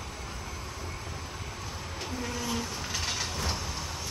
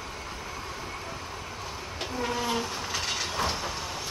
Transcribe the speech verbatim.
Mm-hmm.